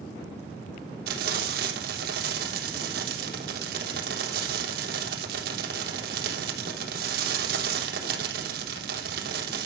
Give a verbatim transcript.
(no speech)